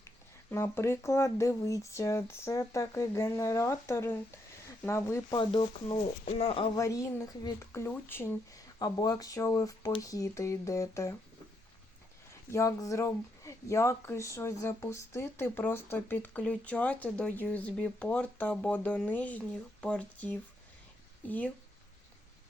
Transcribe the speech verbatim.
Наприклад, дивіться, це такий генератор на випадок ну, на аварійних відключень, або якщо ви в похід йдете. Як, зроб... Як щось запустити, просто підключати до ю ес бі порта або до нижніх портів і